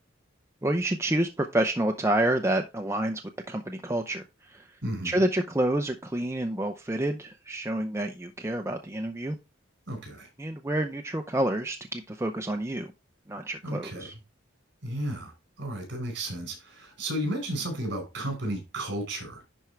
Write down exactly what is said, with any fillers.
Well, you should choose professional attire that aligns with the company culture. Ensure Hmm. that your clothes are clean and well fitted, showing that you care about the interview. Okay. And wear neutral colors to keep the focus on you, not your clothes. Okay. Yeah. All right. That makes sense. So you mentioned something about company culture.